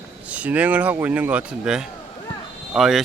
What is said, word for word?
진행을 하고 있는 것 같은데, 아, 예,